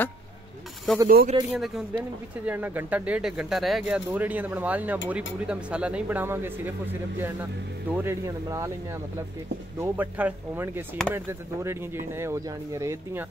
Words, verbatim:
क्योंकि दो रेड़ियां क्यों दिन पीछे जो है ना घंटा डेढ़ एक घंटा रह गया, दो रेड़ियां तो बनवा लेना, बोरी पूरी का मसाला नहीं बनावांगे, सिर्फ और सिर्फ जो है ना दो रेड़ियां बना लेंगे, मतलब कि दो बट्ठल होवणगे सीमेंट दे ते दो रेड़ियां जो हो जानियां रेत दियां,